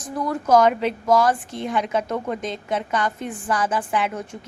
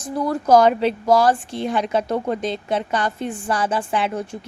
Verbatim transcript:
नूर Kaur big boss की हरकतों को देखकर काफ़ी ज़्यादा सैड हो चुकी